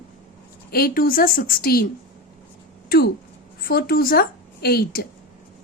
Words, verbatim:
eight twos are sixteen. two. four twos are eight.